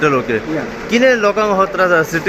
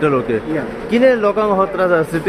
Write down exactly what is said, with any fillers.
लोक किने लोकांक हो त्रास आसा